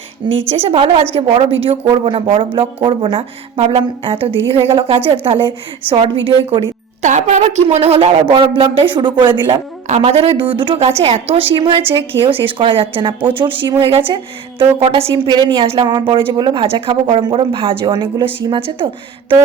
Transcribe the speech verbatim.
নিচে এসে ভাবলাম আজকে বড় ভিডিও করব না, বড় ব্লগ করব না, ভাবলাম এত দেরি হয়ে গেল কাজের, তাহলে শর্ট ভিডিওই করি। তারপর আবার কি মনে হলো আবার বড় ব্লগটাই শুরু করে দিলাম। আমাদের ওই দু দুটো গাছে এত শিম হয়েছে খেয়েও শেষ করা যাচ্ছে না, প্রচুর শিম হয়ে গেছে। তো কটা শিম পেড়ে নিয়ে আসলাম। আমার বড় যে বললো ভাজা খাবো, গরম গরম ভাজো, অনেকগুলো শিম আছে তো তো